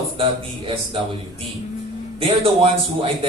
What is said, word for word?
of the D S W D. They're the ones who identify